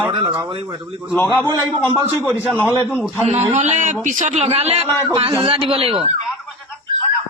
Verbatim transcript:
লগাবই লাগিব কম্পালচৰি কৰি দিছে নহলে উঠা নহলে পিছত লগালে পাঁচ হাজাৰ দিব লাগিব।